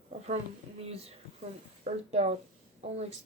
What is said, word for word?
from these from Earth Belt only